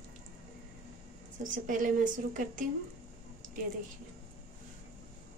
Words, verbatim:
सबसे पहले मैं शुरू करती हूँ। ये देखिए